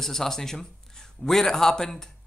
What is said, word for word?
assassination, where it happened,